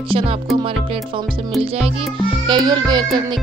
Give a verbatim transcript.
Collection आपको हमारे platform से मिल जाएगी। कैजुअल वेयर करने